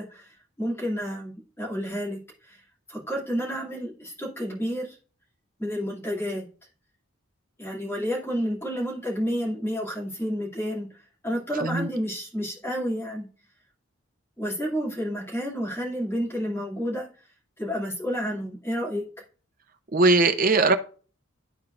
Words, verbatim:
ممكن أقولها لِك، فكّرت إن أنا أعمل stock كبير من المنتجات، يعني وليكن من كل منتج مِيّة، مِيّة وخمسين، مِيّتين أنا الطلب فاهماكِ. عندي مش مش أوي يعني، وأسيبهم في المكان وأخلّي البنت اللي موجودة تبقى مسؤولة عنهم، إيه رأيِك؟ وإيه رأ